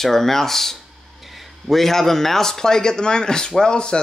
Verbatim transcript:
So a mouse. We have a mouse plague at the moment as well, so